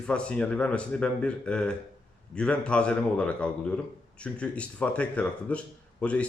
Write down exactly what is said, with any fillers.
İstifa sinyali vermesini ben bir e, güven tazeleme olarak algılıyorum. Çünkü istifa tek taraflıdır. Hoca